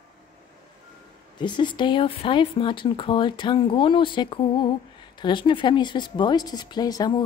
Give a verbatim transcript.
This is day of five, Martin called. Tangono Seku. Traditional family Swiss boys display samurai.